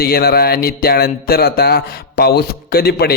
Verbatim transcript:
घेणार आहे आणि त्यानंतर आता पाऊस कधी पडेल